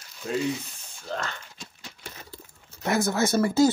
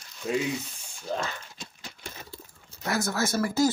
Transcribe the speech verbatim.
Peace. Bags of ice and McD's.